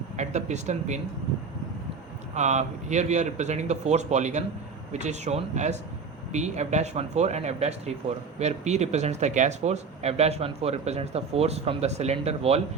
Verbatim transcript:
at the piston pin. Uh, here we are representing the force polygon, which is shown as P F dash one four and F dash three four, where P represents the gas force, F dash one four represents the force from the cylinder wall,